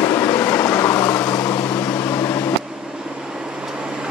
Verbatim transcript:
(no speech)